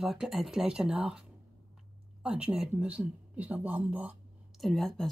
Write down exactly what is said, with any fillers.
war gleich danach anschneiden müssen, wie es noch warm war. Dann wäre es